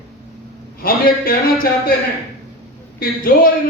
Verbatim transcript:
हम ये कहना चाहते हैं कि जो